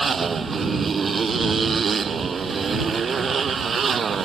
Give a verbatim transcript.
(no speech)